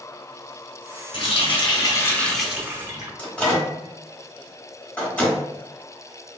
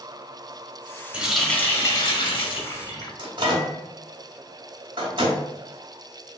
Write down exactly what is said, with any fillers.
(no speech)